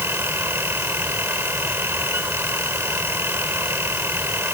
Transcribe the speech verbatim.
(no speech)